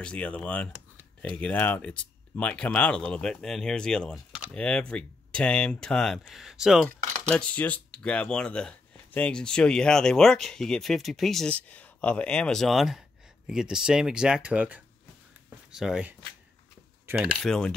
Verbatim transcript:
Here's the other one. Take it out. It might come out a little bit. And here's the other one. Every damn time. So let's just grab one of the things and show you how they work. You get fifty pieces off of Amazon. You get the same exact hook. Sorry. Trying to film and